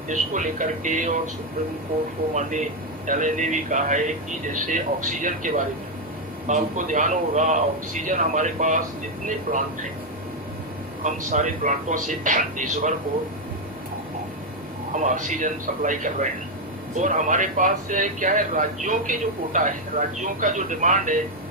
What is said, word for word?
जिसको लेकर के और सुप्रीम कोर्ट को माननीय न्यायालय ने भी कहा है कि जैसे ऑक्सीजन के बारे में आपको ध्यान होगा, ऑक्सीजन हमारे पास जितने प्लांट हैं, हम सारे प्लांटों से देश भर को हम ऑक्सीजन सप्लाई कर रहे हैं। और हमारे पास क्या है, राज्यों के जो कोटा है, राज्यों का जो डिमांड है